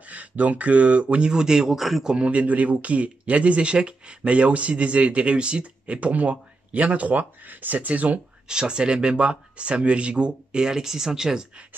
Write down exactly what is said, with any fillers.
Donc euh, au niveau des recrues, comme on vient de l'évoquer, il y a des échecs, mais il y a aussi des, des réussites. Et pour moi, il y en a trois. Cette saison, Chancel Mbemba, Samuel Gigot et Alexis Sanchez.